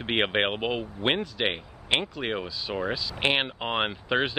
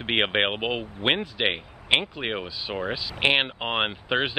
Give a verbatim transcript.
to be available Wednesday, Ankylosaurus, and on Thursday